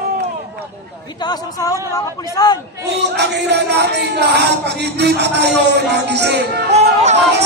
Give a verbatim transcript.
Itaas ang sahod ng mga kapulisan! Utangin na natin lahat pag hindi pa tayo nagising!